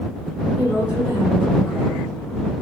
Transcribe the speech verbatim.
He rolled through the habit of the car.